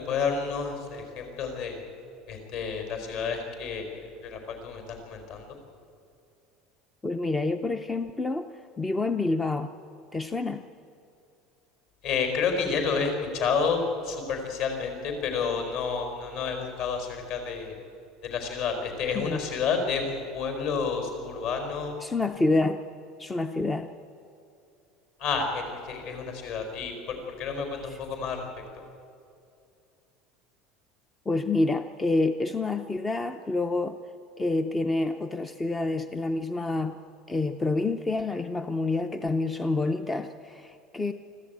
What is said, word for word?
¿Puedes dar unos ejemplos de este, las ciudades que, de la cual tú me estás comentando? Pues mira, yo por ejemplo vivo en Bilbao. ¿Te suena? Eh, creo que ya lo he escuchado superficialmente, pero no, no, no he buscado acerca de, de la ciudad. Este, ¿es una Mira, ciudad, es un pueblo suburbano? es una ciudad, es una ciudad. Ah, es, es una ciudad. ¿Y por, por qué no me cuentas un poco más al respecto? Pues mira, eh, es una ciudad, luego eh, tiene otras ciudades en la misma eh, provincia, en la misma comunidad que también son bonitas,